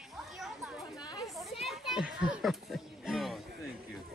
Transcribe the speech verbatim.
Oh, thank you.